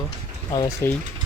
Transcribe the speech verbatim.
હવે છે